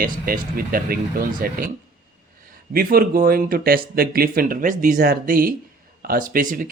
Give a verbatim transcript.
test test with the ringtone setting. Before going to test the glyph interface, these are the uh, specific